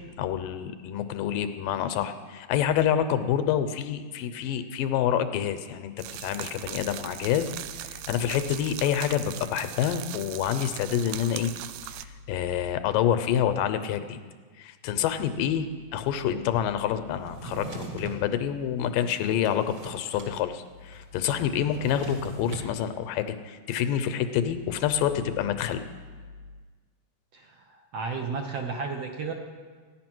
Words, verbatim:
او ممكن نقول ايه بمعنى اصح، اي حاجه ليها علاقه ببورده وفي في في في ما وراء الجهاز. يعني انت بتتعامل كبني ادم مع جهاز. انا في الحته دي اي حاجه ببقى بحبها وعندي استعداد ان انا ايه آه، ادور فيها واتعلم فيها جديد. تنصحني بايه اخش؟ طبعا انا خلاص بقى انا اتخرجت من الكليه من بدري وما كانش ليا علاقه بتخصصاتي خالص. تنصحني بايه ممكن اخده ككورس مثلا او حاجه تفيدني في الحته دي وفي نفس الوقت تبقى مدخل؟ عايز مدخل لحاجه زي كده؟